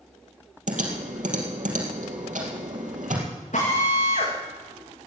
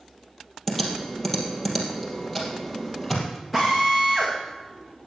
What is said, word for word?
(no speech)